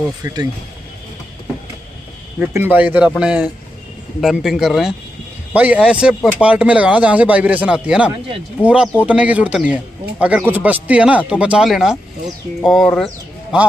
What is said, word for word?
Fitting. Vipin भाई इधर अपने डैम्पिंग कर रहे हैं। भाई ऐसे पार्ट में लगाना जहाँ से वाइब्रेशन आती है ना, पूरा पोतने की जरूरत नहीं है। अगर कुछ बचती है ना तो बचा लेना। और हाँ